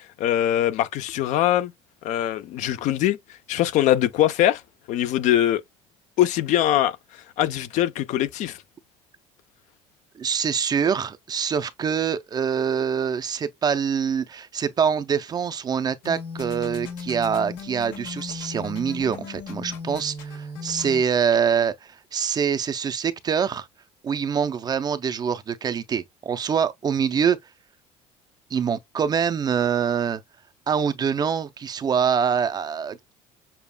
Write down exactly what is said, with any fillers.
euh, Marcus Thuram, euh, Jules Koundé. Je pense qu'on a de quoi faire au niveau de aussi bien individuel que collectif. C'est sûr, sauf que euh, c'est pas l- c'est pas en défense ou en attaque euh, qui a qui a du souci, c'est en milieu en fait. Moi je pense c'est euh, c'est c'est ce secteur où il manque vraiment des joueurs de qualité. En soi, au milieu, il manque quand même euh, un ou deux noms qui soient